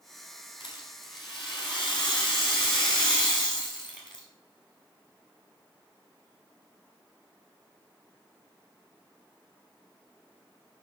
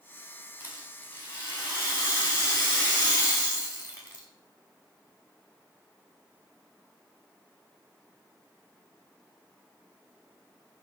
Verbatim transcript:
(no speech)